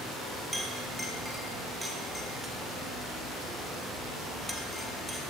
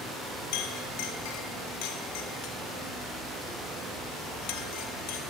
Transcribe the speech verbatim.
(no speech)